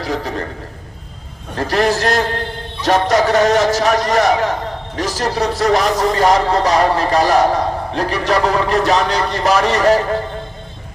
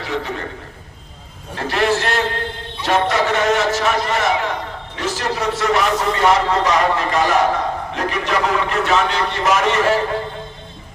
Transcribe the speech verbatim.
क्षेत्र में। नीतीश जी जब तक रहे अच्छा किया, निश्चित रूप से वहां से बिहार को बाहर निकाला, लेकिन जब उनके जाने की बारी है